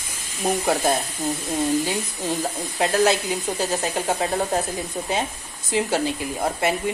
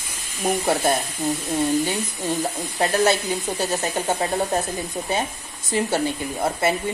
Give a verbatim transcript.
Move करता है। Limbs pedal like limbs होते हैं, जैसे साइकिल का पेडल होता है ऐसे लिम्स होते हैं स्विम करने के लिए। और पेंगुइन